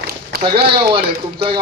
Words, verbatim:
सगळ्या गावाने तुमच्या